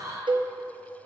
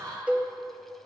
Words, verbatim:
(no speech)